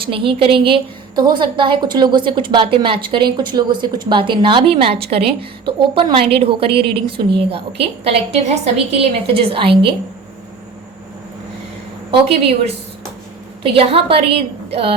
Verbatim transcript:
नहीं करेंगे तो हो सकता है कुछ लोगों से कुछ बातें मैच करें, कुछ लोगों से कुछ बातें ना भी मैच करें, तो ओपन माइंडेड होकर ये रीडिंग सुनिएगा। ओके, कलेक्टिव है, सभी के लिए मैसेजेस आएंगे। ओके व्यूअर्स, तो यहाँ पर ये